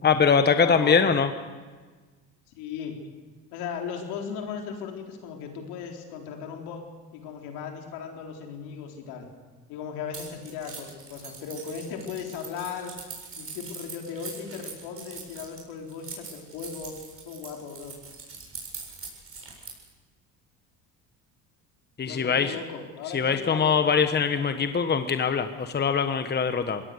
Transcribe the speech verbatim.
Ah, pero ataca también o no? Sí. O sea, los boss normales del Fortnite es como que tú puedes contratar un bot y como que va disparando a los enemigos y tal. Y como que a veces se tira cosas. Pero con este puedes hablar, y tiempo rollo te oye y te responde, y hablas por el voice chat del juego. Son guapos, bro. Y si vais, si vais como varios en el mismo equipo, ¿con quién habla? ¿O solo habla con el que lo ha derrotado?